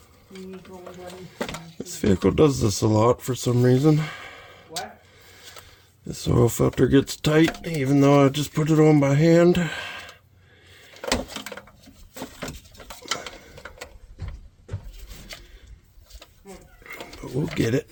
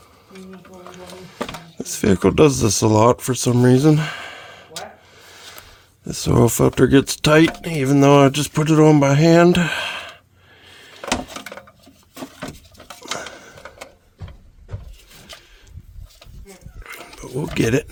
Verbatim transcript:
This vehicle does this a lot for some reason. What? This oil filter gets tight even though I just put it on by hand. But we'll get it.